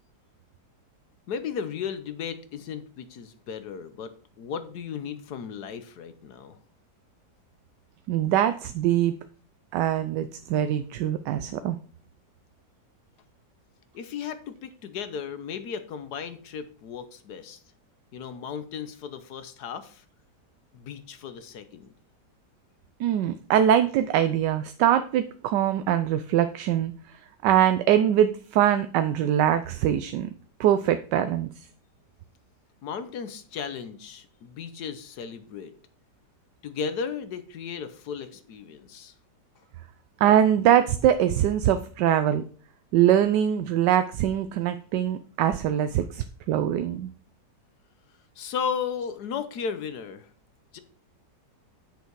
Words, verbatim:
Maybe the real debate isn't which is better, but what do you need from life right now? That's deep and it's very true as well. If we had to pick together, maybe a combined trip works best. You know, mountains for the first half, beach for the second. Mm, I like that idea. Start with calm and reflection and end with fun and relaxation. Perfect balance. Mountains challenge, beaches celebrate. Together, they create a full experience. And that's the essence of travel learning, relaxing, connecting, as well as exploring. So, no clear winner. J-